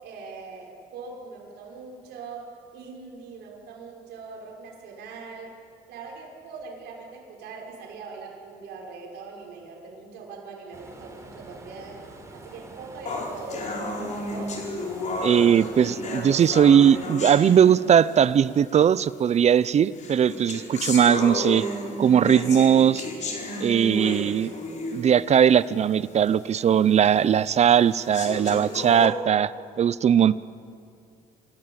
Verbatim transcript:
eh, pop me gusta mucho, indie me gusta mucho, rock nacional. La verdad que puedo tranquilamente escuchar y salir a bailar cumbia, reggaetón y me divierte mucho. Bad Bunny me gusta mucho también. Así que es poco de todo. Eh, pues yo sí soy, a mí me gusta también de todo, se podría decir, pero pues escucho más, no sé, como ritmos eh, de acá de Latinoamérica, lo que son la, la salsa, la bachata, me gusta un montón.